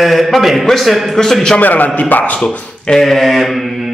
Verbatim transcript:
Eh, va bene, questo, questo diciamo era l'antipasto. Eh,